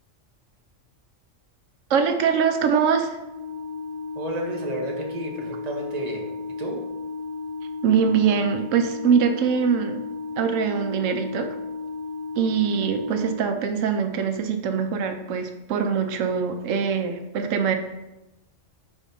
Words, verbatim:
Hola Carlos, ¿cómo vas? Hola Luisa, la verdad que aquí perfectamente bien. ¿Y tú? Bien, bien. Pues mira que mm, ahorré un dinerito y pues estaba pensando en que necesito mejorar pues por mucho eh, el tema